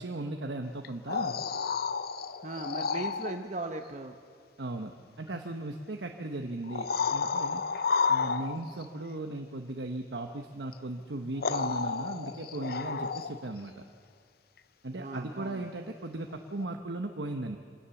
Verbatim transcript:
ఉంది కదా ఎంతో కొంత, మరి మెయిన్స్లో ఎందుకు కావాలి ఎక్కువ? అవును, అంటే అసలు మిస్టేక్ ఎక్కడ జరిగింది అంటే మెయిన్స్ అప్పుడు నేను కొద్దిగా ఈ టాపిక్స్ నాకు కొంచెం వీక్గా ఉన్నాను, అందుకే పోయింది అని చెప్పేసి చెప్పాను అనమాట. అంటే అది కూడా ఏంటంటే కొద్దిగా తక్కువ మార్కుల్లోనూ పోయిందని.